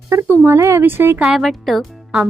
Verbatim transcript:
तर तुम्हाला याविषयी काय वाटतं